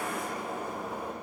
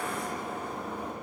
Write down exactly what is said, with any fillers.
(no speech)